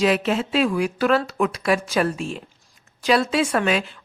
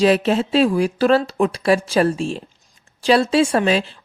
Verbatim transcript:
जय कहते हुए तुरंत उठकर चल दिए। चलते समय